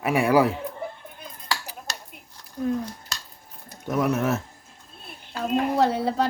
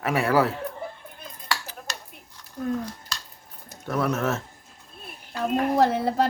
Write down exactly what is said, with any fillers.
อันไหนอร่อยอืมแล้วอันไหนอร่อยเอาหมูอะไรแล้วป่ะ